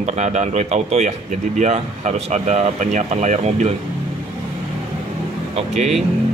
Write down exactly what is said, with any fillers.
Pernah ada Android Auto ya, jadi dia harus ada penyiapan layar mobil. Oke,